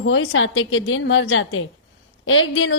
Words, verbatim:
हो जाते के दिन मर जाते। एक दिन